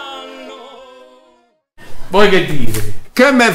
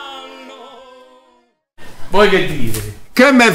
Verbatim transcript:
Voi che dite? Che me